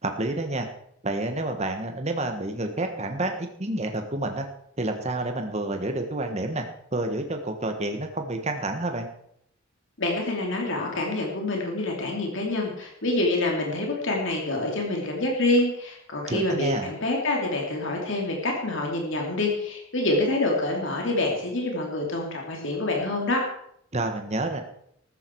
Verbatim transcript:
Hợp lý đó nha. Vậy á, nếu mà bạn nếu mà bị người khác phản bác ý kiến nghệ thuật của mình á, thì làm sao để mình vừa giữ được cái quan điểm nè, vừa giữ cho cuộc trò chuyện nó không bị căng thẳng hả bạn? Bạn có thể là nói rõ cảm nhận của mình cũng như là trải nghiệm cá nhân. Ví dụ như là mình thấy bức tranh này gợi cho mình cảm giác riêng. Còn Được khi mà đó bị nha. phản bác á, thì bạn tự hỏi thêm về cách mà họ nhìn nhận đi. Cứ giữ cái thái độ cởi mở đi bạn sẽ giúp cho mọi người tôn trọng quan điểm của bạn hơn đó. Rồi mình nhớ rồi.